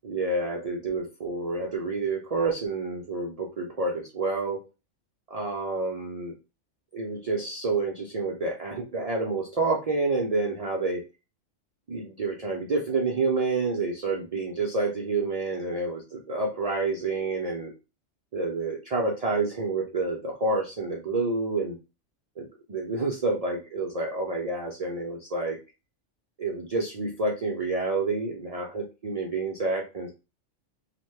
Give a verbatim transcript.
Yeah, I did do it for I had to read it, of course, and for book report as well. Um, it was just so interesting with the an- the animals talking, and then how they they were trying to be different than the humans. They started being just like the humans, and it was the, the uprising and the, the traumatizing with the the horse and the glue and the, the glue stuff. Like it was like, oh my gosh, and it was like it was just reflecting reality and how hu- human beings act and